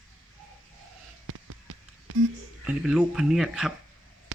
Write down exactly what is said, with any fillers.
อันนี้เป็นลูกพะเนียดครับ